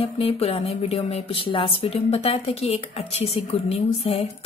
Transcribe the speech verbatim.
अपने पुराने वीडियो में पिछले लास्ट वीडियो में बताया था कि एक अच्छी सी गुड न्यूज़ है।